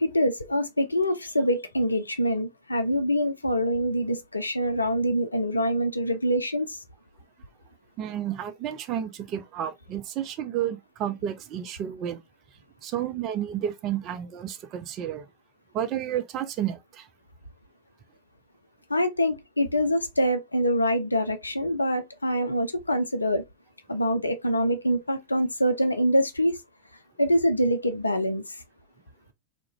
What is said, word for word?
It is. Uh, speaking of civic engagement, have you been following the discussion around the new environmental regulations? Hmm, I've been trying to keep up. It's such a good, complex issue with so many different angles to consider. What are your thoughts on it? I think it is a step in the right direction, but I am also considered about the economic impact on certain industries. It is a delicate balance.